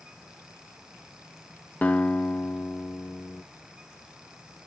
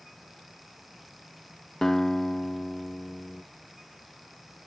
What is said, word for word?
(no speech)